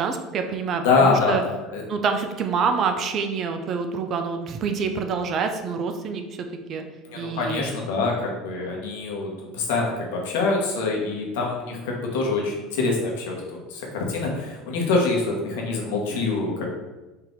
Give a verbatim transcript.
насколько я понимаю, потому Да, что, да, э ну, там всё-таки мама, общение у твоего друга, оно, по идее, продолжается, ну, родственник всё-таки. Не, ну И конечно, да, как бы они вот постоянно как бы общаются, и там у них как бы тоже очень интересная вообще вот эта вот вся картина. У них тоже есть вот этот механизм молчаливого как